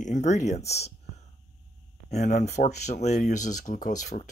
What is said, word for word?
ingredients. And unfortunately, it uses glucose fructose.